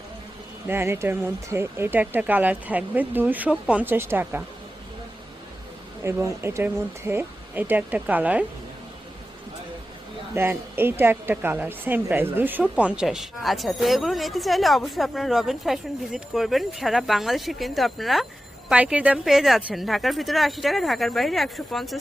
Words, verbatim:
দেন এটার মধ্যে এটা একটা কালার থাকবে দুইশো পঞ্চাশ টাকা, এবং এটার মধ্যে এটা একটা কালার, দেন এইটা একটা কালার, সেম প্রাইস দুশো পঞ্চাশ। আচ্ছা, তো এগুলো নিতে চাইলে অবশ্যই আপনারা রবিন ফ্যাশন ভিজিট করবেন। সারা বাংলাদেশে কিন্তু আপনারা পাইকারি দাম পেয়ে যাচ্ছেন। ঢাকার ভিতরে আশি টাকা, ঢাকার বাইরে একশো পঞ্চাশ